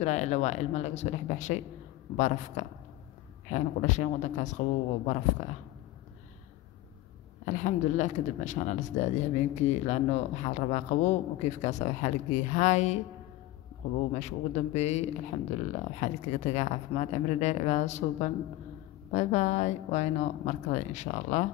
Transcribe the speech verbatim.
Israa'iil waa ilmo laga soo dhex baxshay barafka waxayna ku dhasheen wadankaas qabow barafka ah alxamdulillah kadib meeshaan la isdaadiyay habeenkii laano waxa rabaa qabow kayfkaas waxa la geeyay hay qabow meesha ugu dambeeyay alxamdulillah waxa kaga tagaa caafimaad cimri dheer cibaado suuban bye bye wayno markale insha Allah